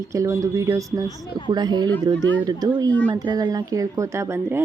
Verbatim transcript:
ಕೆಲವೊಂದು ವಿಡಿಯೋಸ್ನ ಕೂಡ ಹೇಳಿದರು ದೇವ್ರದ್ದು. ಈ ಮಂತ್ರಗಳನ್ನ ಕೇಳ್ಕೋತಾ ಬಂದರೆ